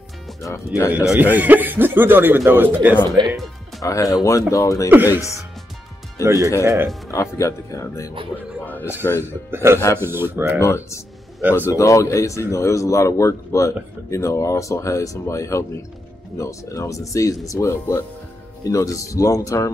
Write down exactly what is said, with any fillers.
Uh, yeah, that, that's crazy. You don't even know his pet's name. I had one dog named Ace. No, your cat. cat. I forgot the cat name. I'm like, wow, it's crazy. That happened with months. But the horrible. dog Ace, you know, it was a lot of work. But you know, I also had somebody help me. You know, and I was in season as well. But you know, just long term,